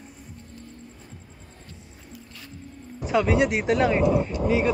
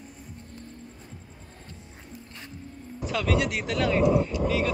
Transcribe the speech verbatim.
Sabi niya dito lang eh. Nigot